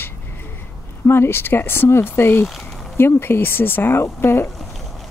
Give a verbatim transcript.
Managed to get some of the young pieces out, but